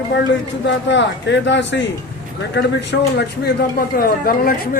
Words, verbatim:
ఇచ్చిన తర్వాత కేదాసి వెంకట భిక్షం లక్ష్మీ దంపతులు ధనలక్ష్మి